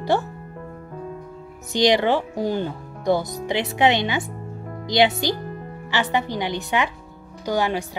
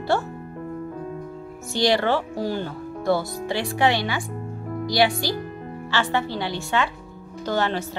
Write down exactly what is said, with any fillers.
punto, cierro uno, dos, tres cadenas y así hasta finalizar toda nuestra